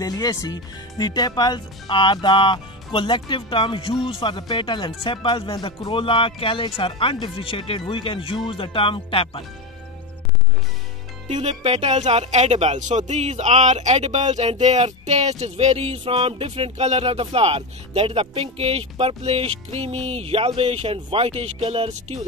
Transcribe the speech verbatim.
Ciliaceae. The tepals are the collective term used for the petal and sepals. When the corolla, calyx are undifferentiated, we can use the term tepal. Tulip petals are edible. So these are edibles and their taste varies from different color of the flower. That is the pinkish, purplish, creamy, yellowish and whitish colors tulip.